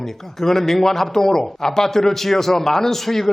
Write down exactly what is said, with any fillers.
그거는 민관 합동으로 아파트를 지어서 많은 수익을